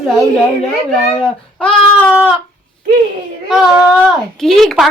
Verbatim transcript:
কি কি